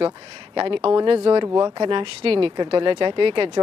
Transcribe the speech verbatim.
يعني ئەوەنە زۆر بووە کە ناشرینی کردو لە جایتەوەی کە